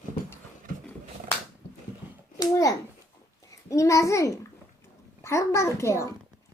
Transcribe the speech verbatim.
친구들, 이 맛은 바삭바삭해요.